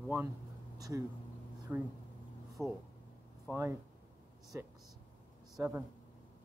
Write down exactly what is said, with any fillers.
One, two, three, four, five, six, seven,